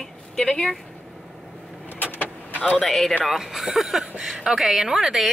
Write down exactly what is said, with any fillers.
Give it here. Oh, they ate it all. Okay, and one of these